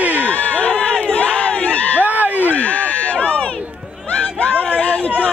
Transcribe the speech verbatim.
Vai! Vai!